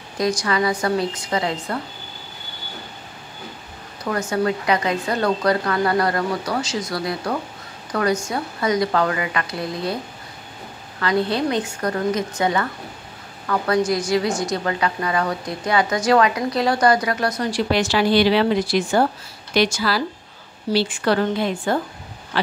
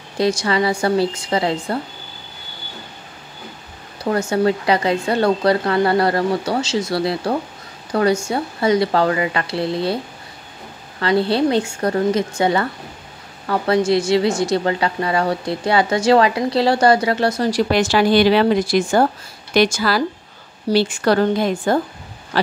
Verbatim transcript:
ते छान असं मिक्स करायचं. थोडंसं मीठ टाकायचं, लवकर कांदा नरम होतो, शिजून येतो. थोडंसं हळदी पावडर टाकलेली आहे आणि हे मिक्स करून घेत चला. आपण जे जे व्हेजिटेबल टाकणार आहोत ते ते आता जे वाटण केलं होतं अद्रक लसूणची पेस्ट आणि हिरव्या मिरचीचं ते छान मिक्स करून घ्यायचं.